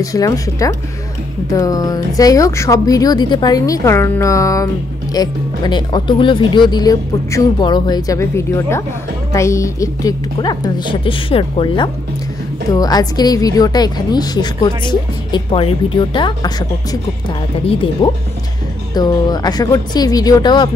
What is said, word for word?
ছিলাম সেটা। তো যাই হোক, সব ভিডিও দিতে পারিনি কারণ এক মানে অতগুলো ভিডিও দিলে প্রচুর বড় হয়ে যাবে ভিডিওটা, তাই একটু একটু করে আপনাদের সাথে শেয়ার করলাম। তো আজকের এই ভিডিওটা এখানেই শেষ করছি। এর পরের ভিডিওটা আশা করছি খুব তাড়াতাড়ি দেব। তো আশা করছি এই ভিডিওটাও